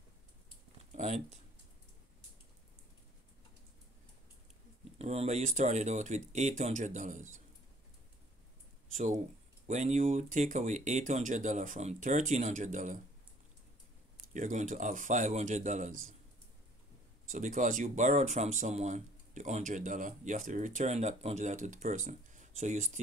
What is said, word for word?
right? Remember, you started out with eight hundred dollars. So when you take away eight hundred dollars from thirteen hundred dollars, you're going to have five hundred dollars. So because you borrowed from someone the one hundred dollars, you have to return that one hundred dollars to the person. So you still